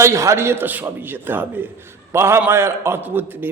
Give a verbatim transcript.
তাই হারিয়ে তো সবই যেতে হবে। মহামায়ার অদ্ভুত